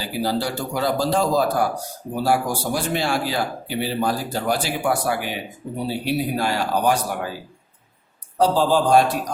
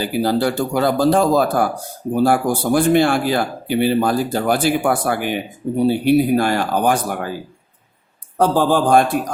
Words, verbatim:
लेकिन अंदर तो घोड़ा बंधा हुआ था। गोना को समझ में आ गया कि मेरे मालिक दरवाजे के पास आ गए हैं। उन्होंने हिन हिनाया आवाज़ लगाई। अब बाबा भारती